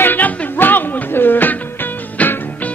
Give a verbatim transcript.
Ain't nothing wrong with her.